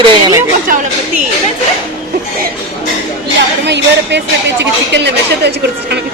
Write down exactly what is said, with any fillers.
அவளை பத்தி இல்ல அப்புறமா இவரை பேசுற பேச்சுக்கு சிக்கன்ல விஷத்தை வச்சு கொடுத்துட்டாங்க.